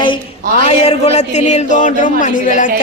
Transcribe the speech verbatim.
ஆயர் குலத்தினில் தோன்றும் மணிவிளக்கை